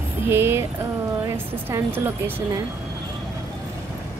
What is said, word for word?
हे S T स्टँडचं location आहे.